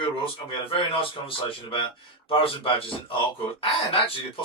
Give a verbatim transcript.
And we had a very nice conversation about Burrows and Badgers and Arkwood, and actually the